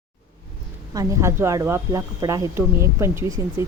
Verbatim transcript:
आणि हा जो आडवा आपला कपडा आहे तो मी एक पंचवीस इंच